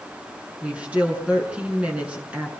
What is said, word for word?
We've still thirteen minutes after